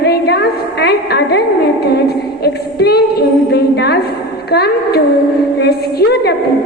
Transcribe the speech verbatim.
Vedas and other methods explained in Vedas come to rescue the people.